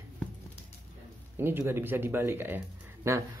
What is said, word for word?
Ini juga bisa dibalik Kak ya. Nah